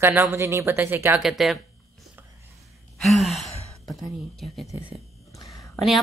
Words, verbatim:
का नाम मुझे नहीं पता, इसे क्या कहते हैं, पता नहीं क्या कहते हैं इसे। और यहाँ